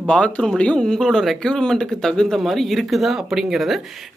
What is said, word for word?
பாத்ரூம்லையும் உங்களோட ரெக்யர்மெண்ட்டுக்கு தகுந்த மாதிரி இருக்குதா அப்படிங்கிறத